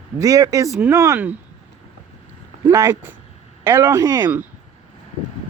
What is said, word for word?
There is none like Elohim.